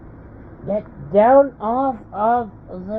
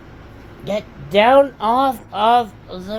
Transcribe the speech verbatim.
Get down off of the